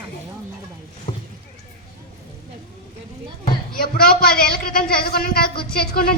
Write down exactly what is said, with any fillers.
ఎప్పుడో పదేళ్ల క్రితం చదువుకున్నాను కదా, గుర్తు తెచ్చుకున్నాను.